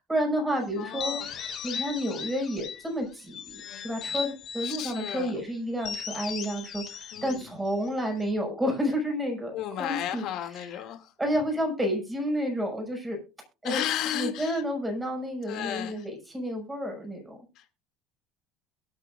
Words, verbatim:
不然的话，比如说，你看纽约也这么挤，是吧？车呃，路上的车是。也是一辆车挨一辆车，但嗯。从来没有过就是那个雾霾空气哈，那种。而且会像北京那种，就是，哎，你真的能闻到那个那个那对。个尾气那个味儿那种。